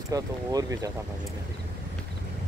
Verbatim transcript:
इसका तो और भी ज़्यादा मज़ेदार है।